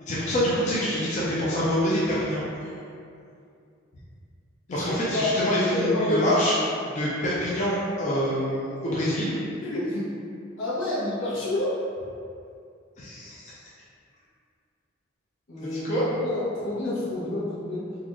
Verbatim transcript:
C'est pour ça, du coup, tu sais, que je te dis que ça me fait penser un peu au Brésil, Perpignan. Parce qu'en fait, si justement ils font une marche de Perpignan euh, au Brésil. Ah ouais, mais il marche où? T'as dit quoi? Trop bien, trop bien, trop bien.